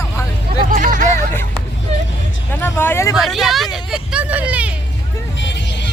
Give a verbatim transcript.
ನನ್ನ ಬಾಯಲ್ಲಿ ಬರೋದು